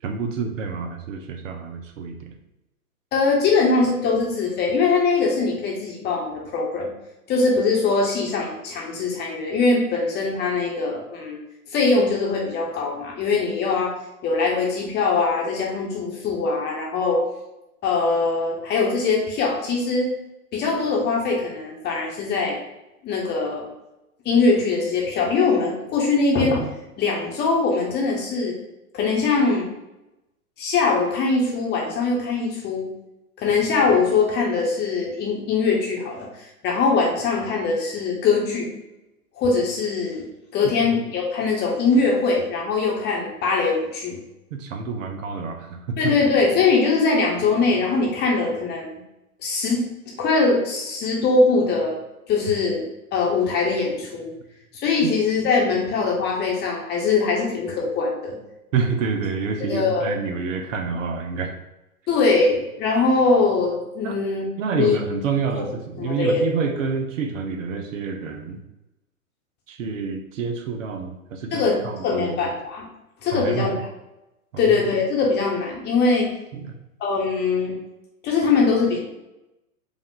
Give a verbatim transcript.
全部自费吗？还是学校还会出一点？呃，基本上是都是自费，因为它那个是你可以自己报名的 program，就是不是说系上强制参与的，因为本身它那个嗯费用就是会比较高嘛，因为你又要有来回机票啊，再加上住宿啊，然后呃还有这些票，其实比较多的花费可能反而是在那个音乐剧的这些票，因为我们过去那边两周，我们真的是可能像下午看一出，晚上又看一出，可能下午说看的是音音乐剧好了，然后晚上看的是歌剧，或者是隔天有看那种音乐会，然后又看芭蕾舞剧。这强度蛮高的啊。对对对，所以你就是在两周内，然后你看了可能十快十多部的，就是呃舞台的演出，所以其实，在门票的花费上还是还是挺可观的。对对对，尤其是在纽约看的话，应该。对，然后嗯，那有个你很重要的事情，你们有机会跟剧团里的那些人去接触到吗？还是这个这个没办法，这个比较难。对对对，这个比较难，因为嗯，就是他们都是比